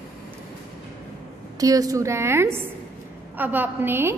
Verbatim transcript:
dear students, अब आपने